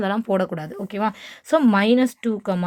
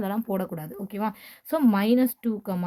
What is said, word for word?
அதெல்லாம் போடக்கூடாது. ஓகேவா? So minus two comma